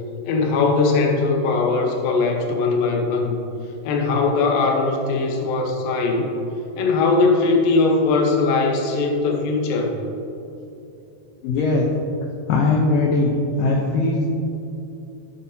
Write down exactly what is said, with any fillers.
and how the central powers collapsed one by one, and how the armistice was signed, and how the Treaty of Versailles shaped the future. Yes, I am ready. I feel